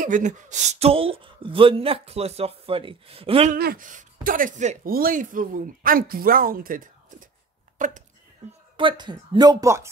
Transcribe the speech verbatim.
even stole the necklace off Freddy. That is it. Leave the room. I'm grounded. But, but, no buts.